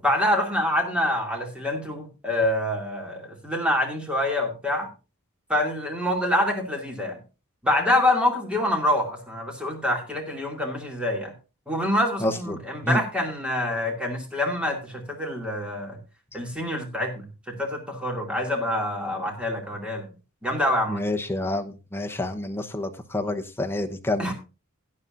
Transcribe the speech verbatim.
بعدها رحنا قعدنا على سيلانترو، آه فضلنا قاعدين شويه وبتاع. فالموضوع القعده كانت لذيذه يعني. بعدها بقى الموقف جه وانا مروح اصلا، انا بس قلت احكي لك اليوم كان ماشي ازاي يعني. وبالمناسبه صحيح، اصلا امبارح كان آه، كان استلام تيشيرتات ال- آه، السينيورز بتاعتنا، تيشيرتات التخرج. عايز ابقى ابعتها لك اوريها لك، جامده قوي عامه. ماشي يا عم، ماشي يا عم، الناس اللي هتتخرج السنة دي كمل.